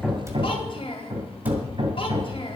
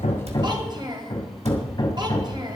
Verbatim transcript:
Enter. Enter.